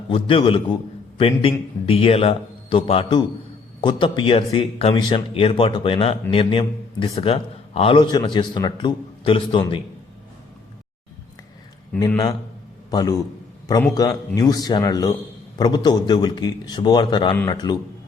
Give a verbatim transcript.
ఉద్యోగులకు పెండింగ్ డిఏలతో పాటు కొత్త పీఆర్సీ కమిషన్ ఏర్పాటుపైన నిర్ణయం దిశగా ఆలోచన చేస్తున్నట్లు తెలుస్తోంది. నిన్న పలు ప్రముఖ న్యూస్ ఛానళ్లలో ప్రభుత్వ ఉద్యోగులకి శుభవార్త రానున్నట్లు